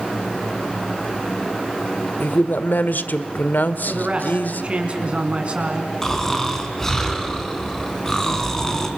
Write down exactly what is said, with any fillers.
You could not manage to pronounce the rest. These. Chance is on my side.